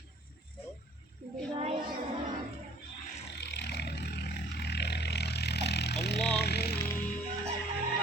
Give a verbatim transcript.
اللهم